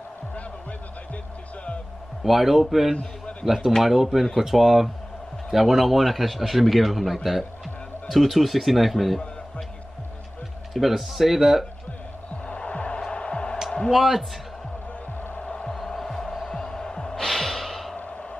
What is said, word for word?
Wide open, left him wide open. Courtois, that one on one, I, I shouldn't be giving him like that. two two, sixty-ninth minute. You better say that. What?